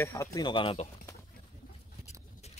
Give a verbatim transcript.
暑いのかなと。